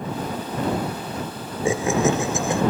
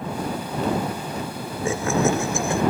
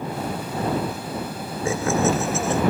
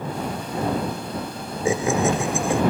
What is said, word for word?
(no speech)